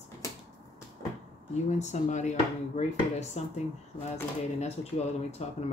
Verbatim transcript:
You and somebody are grateful that something lies ahead, and that's what you all are going to be talking about.